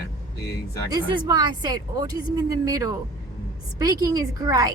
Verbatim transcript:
Exactly. This is why I said autism in the middle. Speaking is great.